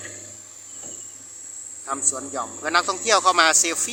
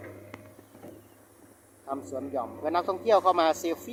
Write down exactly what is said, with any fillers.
ทำสวนหย่อมเพื่อนักท่องเที่ยวเข้ามาเซลฟี่